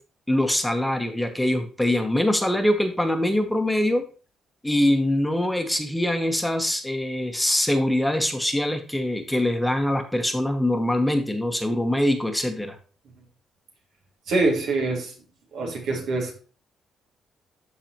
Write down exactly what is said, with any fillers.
los salarios, ya que ellos pedían menos salario que el panameño promedio y no exigían esas eh, seguridades sociales que, que les dan a las personas normalmente, ¿no? Seguro médico, etcétera. Sí, sí, es, así que es, es